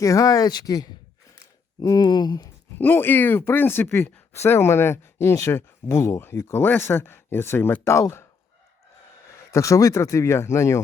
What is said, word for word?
гаєчки. Ну і, в принципі, все у мене інше було. І колеса, і цей метал. Так що витратив я на нього